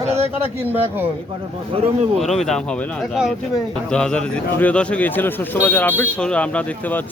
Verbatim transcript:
ওরমই দাম হবে না। চোদ্দ হাজার। প্রিয় দর্শক, এই ছিল শস্য বাজার আপডেট। আমরা দেখতে পাচ্ছি